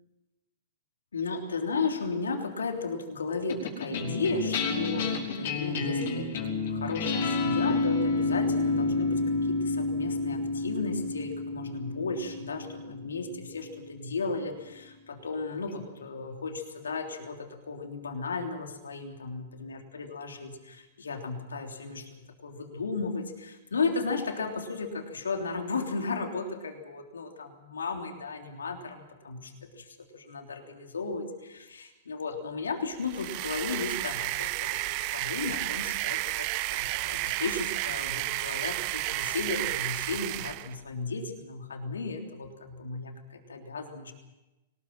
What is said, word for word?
Ну, ты знаешь, у меня какая-то вот в голове такая идея, что, ну, если хорошая семья, то это обязательно должны быть какие-то совместные активности, и как можно больше, да, чтобы мы вместе все что-то делали. Потом, ну вот, э, хочется, да, чего-то такого не банального своим, там, например, предложить. Я там пытаюсь все время что-то такое выдумывать. Ну, это, знаешь, такая, по сути, как еще одна работа, да, работа как бы вот, ну, там, мамой, да, аниматором, потому что это же все тоже надо организовывать. Вот, но у меня почему-то вот в голове есть так, что поколение, оно пытается обеспечить, э, удовлетворять какие-то усилия, родителей, да, там, своим детям на выходные. Это вот как бы моя какая-то обязанность,